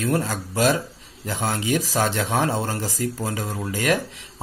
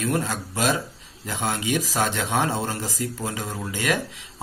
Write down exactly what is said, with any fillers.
Humayun, Akbar, Jahangir, Shahjahan, Aurangzeb போன்றவர்களுடைய